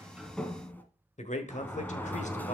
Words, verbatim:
The great conflict increased